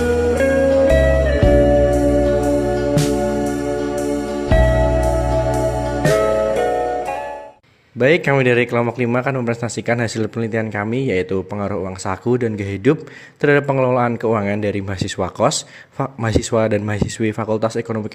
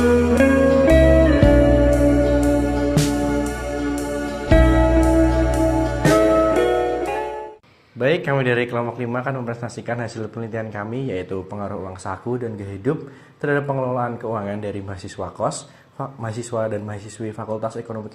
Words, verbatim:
Baik, kami dari kelompok lima akan mempresentasikan hasil penelitian kami, yaitu pengaruh uang saku dan gaya hidup terhadap pengelolaan keuangan dari mahasiswa kos, mahasiswa dan mahasiswi Fakultas Ekonomi